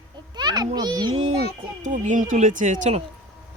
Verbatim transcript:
বিম, কত বিম তুলেছে। চলো